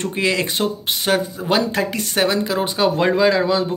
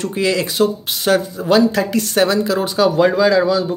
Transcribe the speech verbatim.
चुकी है एक सौ वन थर्टी सेवन करोड़ का वर्ल्ड वाइड एडवांस बुक